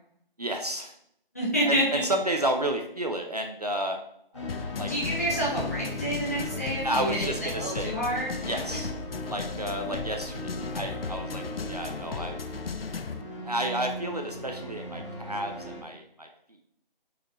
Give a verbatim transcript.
Yes. and, and some days I'll really feel it, and uh, like Do you give yourself a break day the next day if I you was did just like a gonna little too say hard? yes, like uh, like yesterday, I, I was like, yeah, no, I, I I feel it especially in my calves and my my feet.